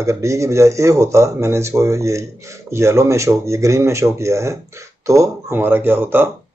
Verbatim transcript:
अगर डी की बजाय ए होता, मैंने इसको ये येलो में शो किया, ग्रीन में शो किया है, तो हमारा क्या होता,